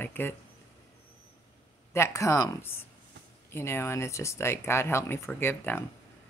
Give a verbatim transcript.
Like it, that comes, you know, and it's just like, God help me forgive them.